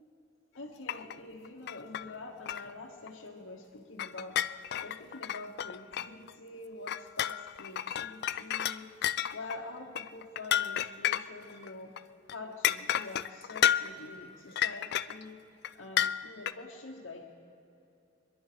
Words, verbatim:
Okay, if you know in the, our last session we were speaking about we were speaking about creativity, what sparks creativity, why how people find inspiration, you know, how to be accepted in society, and you know questions like